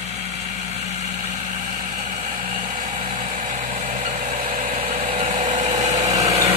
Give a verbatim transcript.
(no speech)